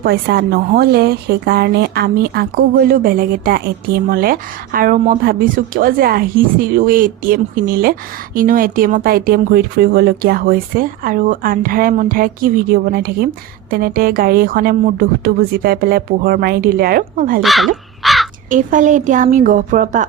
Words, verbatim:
পইচা নহ'লে সেইকাৰণে আমি আকৌ গ'লোঁ বেলেগ এটা এ টি এমলৈ আৰু মই ভাবিছোঁ কিয় যে আহিছিলোঁ এই এ টি এমখিনিলৈ ইনো এ টি এমৰ পৰা এ টি এম ঘূৰি ফুৰিবলগীয়া হৈছে আৰু আন্ধাৰে মুন্ধাৰে কি ভিডিঅ' বনাই থাকিম তেনেতে গাড়ী এখনে মোৰ দুখটো বুজি পাই পেলাই পোহৰ মাৰি দিলে আৰু মই ভালেই পালোঁ। এইফালে এতিয়া আমি গহপুৰৰ পৰা